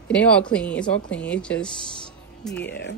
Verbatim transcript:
It ain't all clean. It's all clean. It just, yeah.